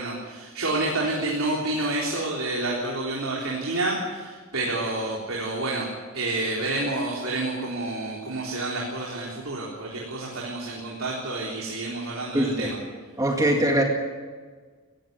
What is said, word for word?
Yo honestamente no opino eso del actual gobierno de Argentina, pero, pero bueno, eh, veremos, veremos cómo, cómo se dan las cosas en el futuro. Cualquier cosa estaremos en contacto y seguiremos hablando del tema. Ok, te agradezco.